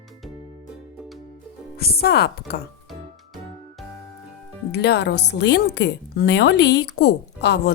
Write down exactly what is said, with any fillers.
Сапка. Для рослинки не олійку, а воду.